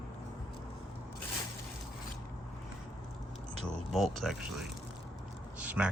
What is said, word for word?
The little bolts actually smack